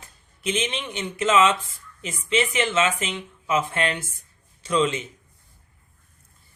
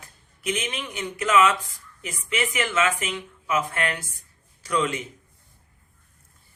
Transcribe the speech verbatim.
Cleaning in clothes is special washing of hands thoroughly.